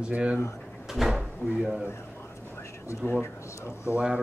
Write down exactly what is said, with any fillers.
In, we uh, we go up, up the ladder.